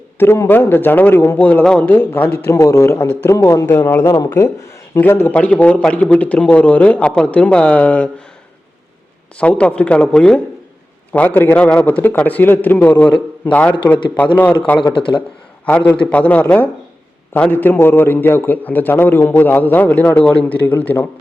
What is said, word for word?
திரும்ப இந்த ஜனவரி ஒம்போதில் தான் வந்து காந்தி திரும்ப வருவார். அந்த திரும்ப வந்ததுனால தான் நமக்கு இங்கிலாந்துக்கு படிக்க போவார், படிக்க போயிட்டு திரும்ப வருவார். அப்புறம் திரும்ப சவுத் ஆஃப்ரிக்காவில் போய் வழக்கறிஞராக வேலை பார்த்துட்டு கடைசியில் திரும்பி வருவார். இந்த ஆயிரத்தி தொள்ளாயிரத்தி பதினாறு காலகட்டத்தில் ஆயிரத்தி தொள்ளாயிரத்தி பதினாறில் காந்தி திரும்ப வருவார் இந்தியாவுக்கு. அந்த ஜனவரி ஒம்பது அதுதான் வெளிநாடு வாழ் இந்தியர்கள் தினம்.